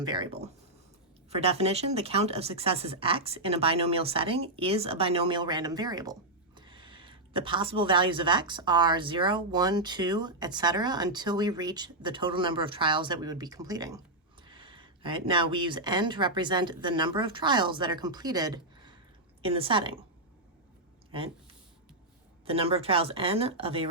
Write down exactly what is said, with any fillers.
variable. For definition, the count of successes x in a binomial setting is a binomial random variable. The possible values of x are zero, one, two, et cetera until we reach the total number of trials that we would be completing. All right, now we use n to represent the number of trials that are completed in the setting. Right? The number of trials n of a